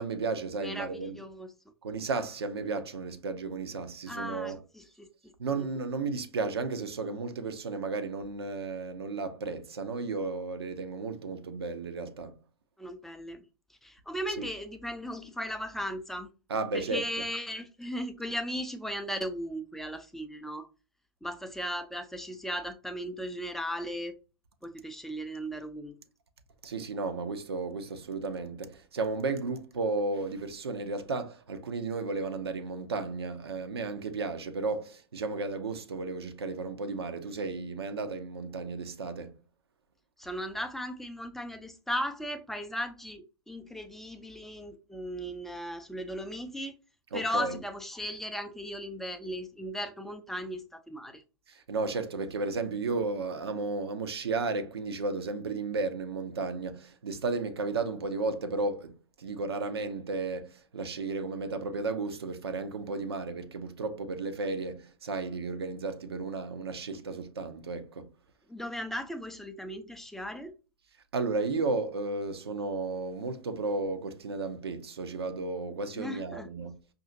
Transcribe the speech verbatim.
A me piace, sai, il mare del- meraviglioso. con i sassi, a me piacciono le spiagge con i sassi, Ah, sono... sì, sì, sì, Non, sì. non mi dispiace, anche se so che molte persone magari non, eh, non la apprezzano, io le ritengo molto molto belle in realtà. Sono belle. Sì. Ovviamente dipende con chi fai la vacanza, Ah, beh, certo. perché con gli amici puoi andare ovunque alla fine, no? Basta, sia, basta ci sia adattamento generale, potete scegliere di andare ovunque. Sì, sì, no, ma questo, questo assolutamente. Siamo un bel gruppo di persone, in realtà alcuni di noi volevano andare in montagna, eh, a me anche piace, però diciamo che ad agosto volevo cercare di fare un po' di mare. Tu sei mai andata in montagna d'estate? Sono andata anche in montagna d'estate, paesaggi incredibili in- in, eh, sulle Dolomiti, Ok. però se devo scegliere anche io l'inver- le- inverno montagne, estate mare. No, certo, perché per esempio io amo, amo sciare e quindi ci vado sempre d'inverno in montagna. D'estate mi è capitato un po' di volte, però ti dico raramente la scegliere come meta propria d'agosto per fare anche un po' di mare, perché purtroppo per le ferie, sai, devi organizzarti per una, una scelta soltanto, ecco. Dove andate voi solitamente a sciare? Allora, io eh, sono molto pro Cortina d'Ampezzo, ci vado quasi ogni anno.